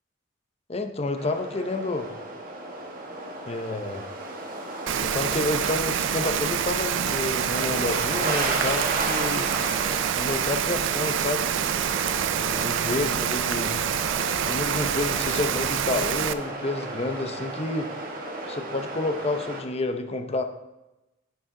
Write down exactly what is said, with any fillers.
Então, eu tava querendo. é, eu tava querendo. Eu tava esse tempo atrás, eu tava eh, dando uma olhadinha, né, no caso de no mercado de ações, sabe? De empresas ali que. Tem muitas empresas que você pode Itaú, empresas grandes assim que você pode colocar o seu dinheiro ali, comprar